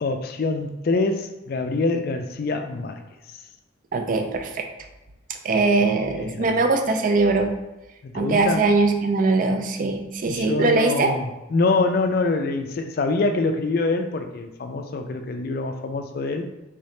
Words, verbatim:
Opción tres, Gabriel García Márquez. Ok, perfecto. Eh, me, me gusta ese libro, ¿Te aunque hace gusta? años que no lo leo. Sí, sí, sí. ¿Lo Yo leíste? no, no, no, no lo leí. Se- Sabía que lo escribió él porque el famoso, creo que el libro más famoso de él.